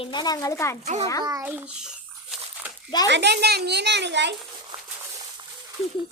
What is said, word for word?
പിന്നെ ഞങ്ങൾ കാണിച്ചു അതെന്റെ അനിയനാണ് ഗൈസ്.